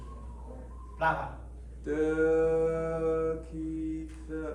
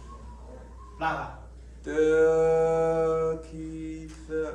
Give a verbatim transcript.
Plaga. The key.